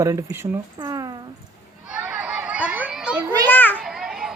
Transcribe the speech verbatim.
current fish